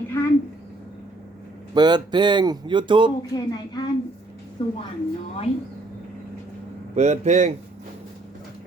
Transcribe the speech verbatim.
ท่านเปิดเพลง YouTube โอเคนายท่านสว่างน้อยเปิดเพลง